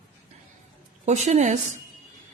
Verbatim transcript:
Question is,